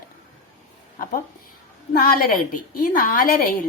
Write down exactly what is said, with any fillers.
അപ്പം നാലര കിട്ടി. ഈ നാലരയിൽ